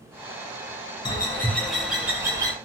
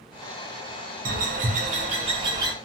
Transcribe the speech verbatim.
(no speech)